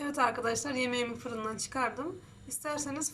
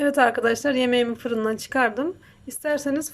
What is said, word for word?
Evet arkadaşlar, yemeğimi fırından çıkardım. İsterseniz